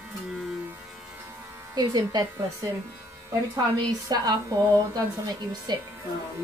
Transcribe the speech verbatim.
Mm. He was in bed, bless him. Every time he sat up or done something, he was sick. Oh.